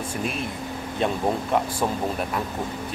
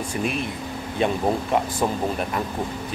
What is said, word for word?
sendiri yang bongkak, sombong dan angkuh.